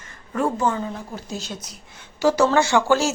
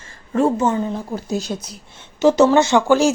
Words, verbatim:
রূপ বর্ণনা করতে এসেছি। তো তোমরা সকলেই